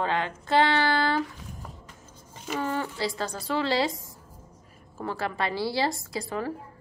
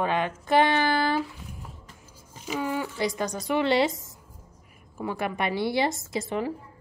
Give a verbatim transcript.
Por acá, estas azules, como campanillas que son.